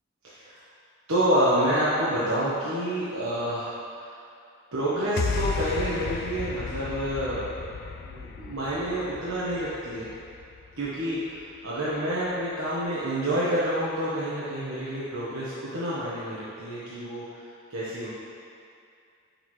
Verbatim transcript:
तो अ, मैं आपको बताऊँ कि अ, प्रोग्रेस तो पहले मेरे लिए मतलब उम, मायने उतना नहीं रखती है, क्योंकि अगर मैं अपने काम में एन्जॉय कर रहा हूँ, तो कहीं न कहीं मेरे लिए प्रोग्रेस उतना मायने नहीं रखती है कि वो कैसी हो।